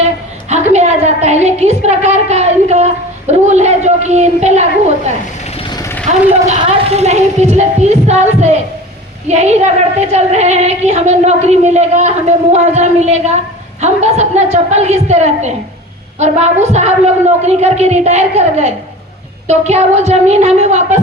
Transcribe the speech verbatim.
हक में आ जाता है। ये किस प्रकार का इनका रूल है जो कि इन पे लागू होता है? हम लोग आज से नहीं, पिछले तीस साल से यही रगड़ते चल रहे हैं कि हमें नौकरी मिलेगा, हमें मुआवजा मिलेगा। हम बस अपना चप्पल घिसते रहते हैं और बाबू साहब लोग नौकरी करके रिटायर कर गए, तो क्या वो जमीन हमें वापस